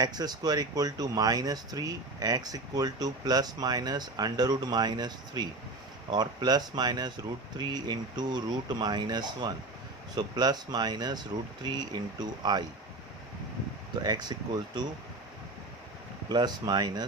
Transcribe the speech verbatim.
x square equal to minus three, x equal to plus minus under root minus three, or plus minus root three into root minus one. So plus minus root three into I. So x equal to plus minus